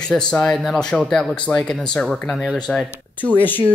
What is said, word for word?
this side, and then I'll show what that looks like and then start working on the other side. Two issues